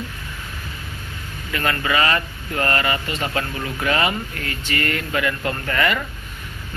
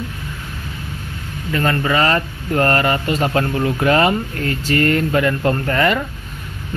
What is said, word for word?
dengan berat dua ratus delapan puluh gram, izin Badan P O M T R